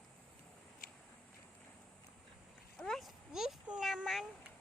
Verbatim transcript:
Was ist Namen?